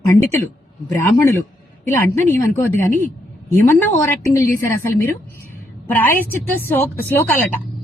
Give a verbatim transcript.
పండితులు, బ్రాహ్మణులు ఇలా అంటున్నాను ఏమనుకోవద్దు గాని ఏమన్నా ఓవర్ యాక్టింగ్లు చేశారు అసలు మీరు. ప్రాయశ్చిత్త శ్లోకాలట